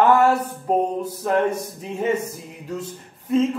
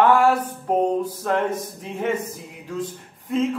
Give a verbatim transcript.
As bolsas de resíduos ficam